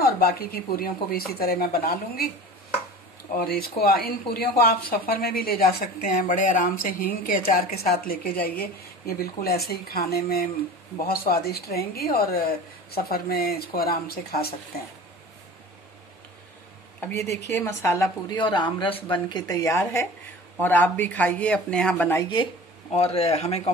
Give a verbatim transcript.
और बाकी की पूरियों को भी इसी तरह मैं बना लूंगी। और इसको इन पूरियों को आप सफर में भी ले जा सकते हैं, बड़े आराम से हींग के अचार के साथ लेके जाइए। ये बिल्कुल ऐसे ही खाने में बहुत स्वादिष्ट रहेंगी और सफर में इसको आराम से खा सकते हैं। अब ये देखिए मसाला पूरी और आम रस बन के तैयार है और आप भी खाइए, अपने यहाँ बनाइए और हमें